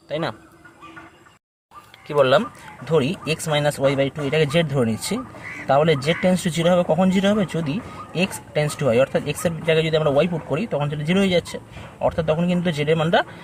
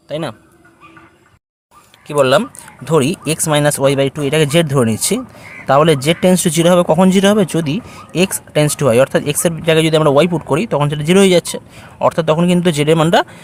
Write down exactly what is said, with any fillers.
তাই না? কি বললাম, ধরি x minus Y by two, এটাকে জেড ধরে নিচ্ছি, তাহলে জেড টেন্স টু জিরো হবে কখন জিরো হবে, যদি এক্স টেন্স টু হয়, অর্থাৎ এক্সের জায়গায় যদি আমরা ওয়াই পুট করি তখন সেটা জিরো হয়ে যাচ্ছে, অর্থাৎ তখন কিন্তু জেডের মানটা